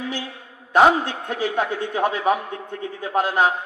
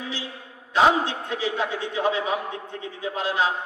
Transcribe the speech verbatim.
ডান দিক থেকে তাকে দিতে হবে, বাম দিক থেকে দিতে পারে না।